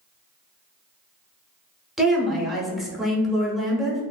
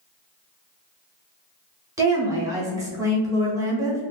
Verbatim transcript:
"Damn my eyes!" exclaimed Lord Lambeth.